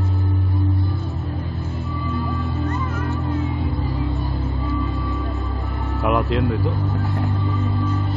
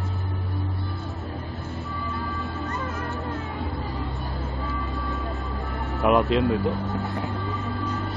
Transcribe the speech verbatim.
Está latiendo y todo.